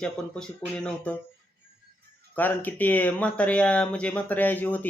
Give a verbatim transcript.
पण पशी कोणी नव्हतं, कारण की ते म्हाताऱ्या म्हणजे म्हाताऱ्या जी होती